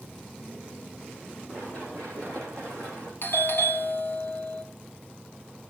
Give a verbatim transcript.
(no speech)